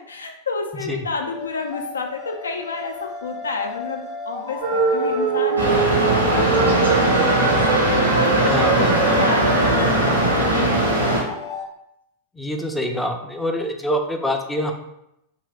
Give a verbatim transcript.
तो उसमें भी जी। दादू पूरा गुस्सा थे, तो कई बार ऐसा होता है मतलब ऑब्वियसली क्योंकि इंसान एक हाँ, बिल्कुल। ये तो सही कहा आपने और जो आपने बात की ना